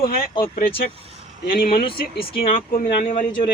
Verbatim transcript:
है और प्रेक्षक यानी मनुष्य, इसकी आँख को मिलाने वाली जो